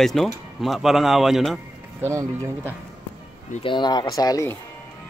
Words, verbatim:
Guys, no? Ma, parang awa nyo na. Ito na, videohan kita. Hindi ka na nakakasali.